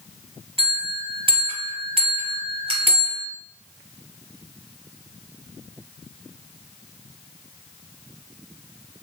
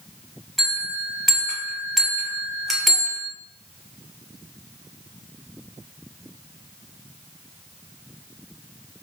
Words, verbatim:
(no speech)